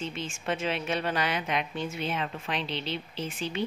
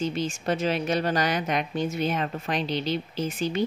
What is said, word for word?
C B, इस पर जो एंगल बनाया that means we have to find A D A C B.